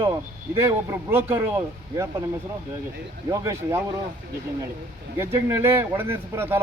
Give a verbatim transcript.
ಇದೇ ಒಬ್ರು ಬ್ರೋಕರು, ಏನಪ್ಪ ನಿಮ್ಮ ಹೆಸರು? ಯೋಗೇಶ್. ಯಾವರು? ಗೆಜ್ಜೆಗ್ನಳ್ಳಿ. ಗೆಜ್ಜೆಗ್ನಳ್ಳಿ, ಒಳನರಸೀಪುರ ತಾಲೂಕು.